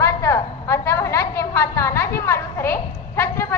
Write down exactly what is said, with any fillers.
असं म्हणत जेव्हा तानाजी मालुसरे छत्रपती